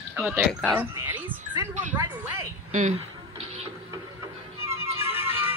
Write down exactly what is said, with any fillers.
Water cow. Mm.